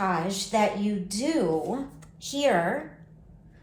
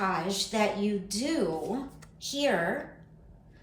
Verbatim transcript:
that you do here